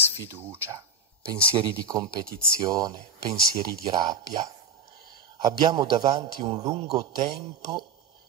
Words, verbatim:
sfiducia, pensieri di competizione, pensieri di rabbia. Abbiamo davanti un lungo tempo